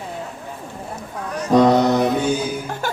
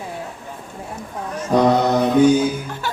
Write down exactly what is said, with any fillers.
Mà mi